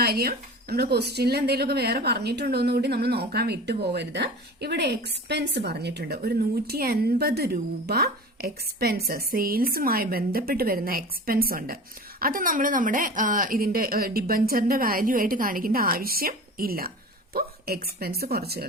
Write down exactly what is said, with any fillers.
കാര്യം നമ്മുടെ ക്വസ്റ്റ്യനിൽ എന്തെങ്കിലുമൊക്കെ വേറെ പറഞ്ഞിട്ടുണ്ടോ എന്ന് കൂടി നമ്മൾ നോക്കാൻ വിട്ടുപോകരുത്. ഇവിടെ എക്സ്പെൻസ് പറഞ്ഞിട്ടുണ്ട്. ഒരു നൂറ്റി അൻപത് രൂപ എക്സ്പെൻസ്, സെയിൽസുമായി ബന്ധപ്പെട്ട് വരുന്ന എക്സ്പെൻസ് ഉണ്ട്. അത് നമ്മൾ നമ്മുടെ ഇതിന്റെ ഡിബഞ്ചറിന്റെ വാല്യൂ ആയിട്ട് കാണിക്കേണ്ട ആവശ്യം ഇല്ല. അപ്പോൾ എക്സ്പെൻസ് കുറച്ച്